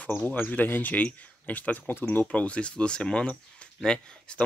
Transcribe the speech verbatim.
Por favor, ajuda a gente aí. A gente tá com conteúdo novo pra vocês toda semana, né? Estamos